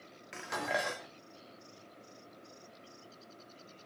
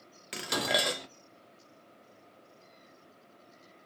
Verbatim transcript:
(no speech)